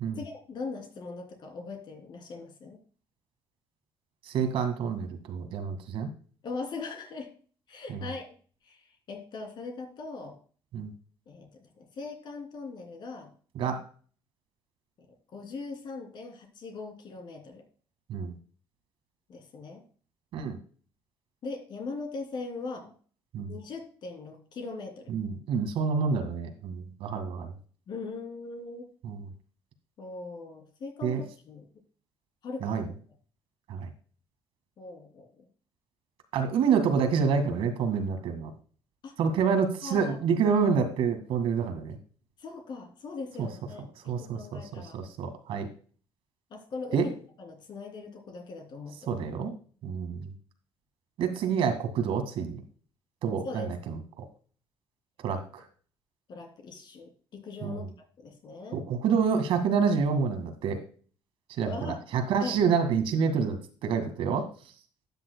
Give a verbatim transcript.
次、うん。どんな質問だったか覚えていらっしゃいます？青函トンネルと山手線。お、すごい。うん。はい。えっと、それだと、うん。えっとですね、青函トンネルがが、ごじゅうさんてんはちごキロメートルうん。ですね。うん。で、山手線は うん。にじゅってんろくキロメートル。うん。うん。そんなもんだろうね。うん。わかるわかうーん。る。うん。おー、青函トで、ンネル、はるか長いよ。遠く。長い。おー。あの、海のとこだけじゃないからね、トンネルになってるのは。あ、その手前の土の、あ、陸の部分だってトンネルだからね。そうか、そうですそうそうそよね。う。そうそう考そうそうそうえたら。そう。はい。あそこの海ので、中のつないでるとこだけだと思ってそうだよ。うん。で、次が国道、ついに。と、そうです。なんだっけ、向こう。トラック。トラック一周。陸上のトうん。ラックですね。国道ひゃくななじゅうよん号なんだって。調べたら。わあ、はい。ひゃくはちじゅうななてんいちメートルだって書いてあったよ。